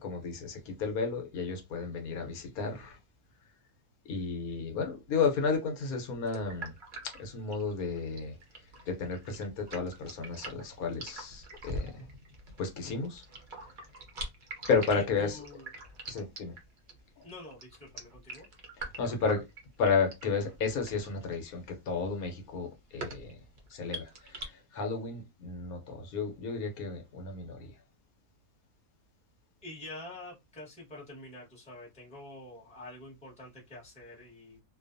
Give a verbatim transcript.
como dice, se quita el velo y ellos pueden venir a visitar. Y bueno, digo, al final de cuentas es, una, es un modo de, de tener presente a todas las personas a las cuales eh, pues quisimos. Pero para que veas... Sí, dime. No, no, disculpa, ¿me continúo? No, sí, para, para que veas, esa sí es una tradición que todo México eh, celebra. Halloween, no todos, yo, yo diría que una minoría. Y ya casi para terminar, tú sabes, tengo algo importante que hacer y